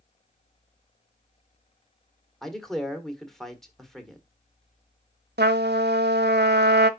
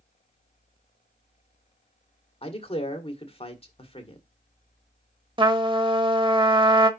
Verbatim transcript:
I declare we could fight a frigate.